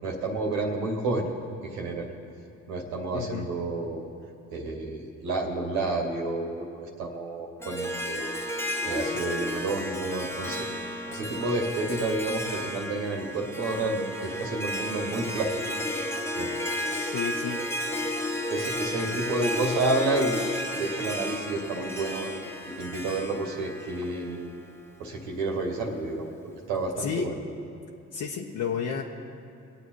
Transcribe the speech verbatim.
nos estamos operando muy jóvenes en general. Nos estamos haciendo eh, la, los labios, nos estamos poniendo eh, ácido hialurónico, entonces ese tipo de estética, digamos, que finalmente en el cuerpo ahora está haciendo el mundo muy plástico. Sí, sí. Ese, ese tipo de cosas habla y de hecho el análisis está muy bueno. Te invito a verlo por si es que, por si es que quieres revisarlo, digamos, porque está bastante sí. bueno. Sí, sí, lo voy a